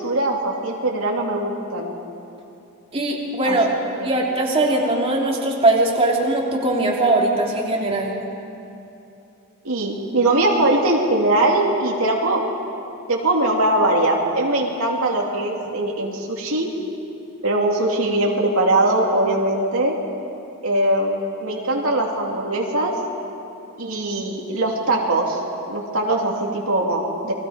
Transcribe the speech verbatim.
así en general no me gustan. Y bueno, y ahorita saliendo de nuestros países, ¿cuál es como tu comida favorita así en general? Y mi comida favorita en general, y te la puedo, te puedo nombrar varias. A mí me encanta lo que es eh, el sushi, pero un sushi bien preparado, obviamente. Eh, me encantan las hamburguesas y los tacos. Los tacos así tipo como de